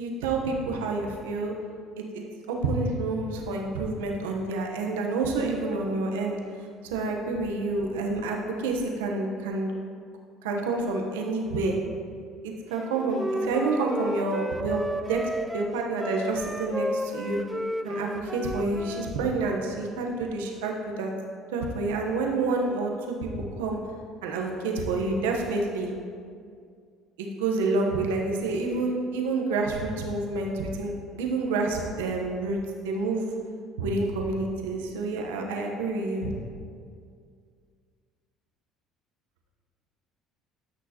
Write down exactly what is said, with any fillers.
You tell people how you feel. It it opens rooms for improvement on their end and also even on your end. So I agree with you. Um, advocacy can can can come from anywhere. It can come from it can even come from your your next your partner that's just sitting next to you and advocate for you. She's pregnant, she can't do this, she can't do that. Do it for you. And when one or two people come and advocate for you, definitely it goes a long way. Like they say, even even grassroots movements within even grass um, roots, they move within communities. So yeah, I, I agree with you.